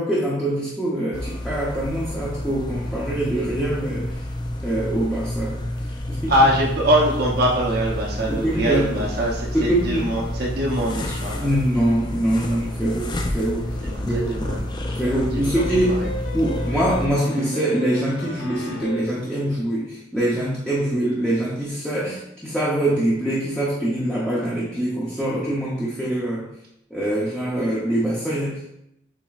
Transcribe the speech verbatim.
Dans ton discours, tu as tendance à trop comparer le Real euh, au Barça. Ah, je, on ne compare pas le Real au Barça. Le Real et le Barça, c'est deux mondes. C'est deux mondes. Non, non, non, frérot. Moi, moi, ce que c'est, les gens qui jouent le foot, les gens qui aiment jouer, les gens qui aiment jouer, les gens qui savent, qui savent dribbler, qui savent tenir la balle dans les pieds, comme ça, tout le monde peut faire euh, genre euh, les bassins.